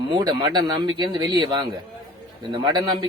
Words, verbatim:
மூட மட நம்பிக்கையிலிருந்து வெளியே வாங்க. இந்த மட நம்பிக்கை